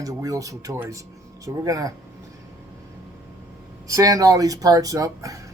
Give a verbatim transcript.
of wheels for toys. So we're gonna sand all these parts up,